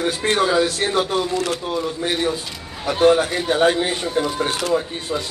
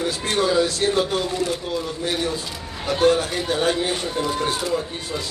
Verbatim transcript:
Me despido agradeciendo a todo el mundo, a todos los medios, a toda la gente, a Live Nation que nos prestó aquí su asistencia.